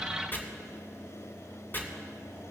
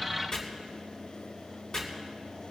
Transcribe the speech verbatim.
(no speech)